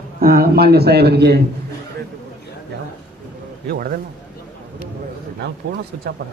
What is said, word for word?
ಮಾನ್ಯ ಸಾಹೇಬರಿಗೆ ನಾವು ಪೂರ್ಣ ಸ್ವಿಚ್ ಆಫ್